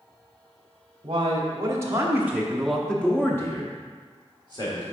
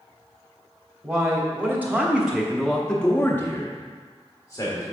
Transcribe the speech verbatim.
"Why, what a time you've taken to lock the door, dear," said